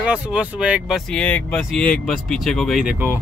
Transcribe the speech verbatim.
बस बस वो एक बस ये एक बस ये एक बस पीछे को गई देखो।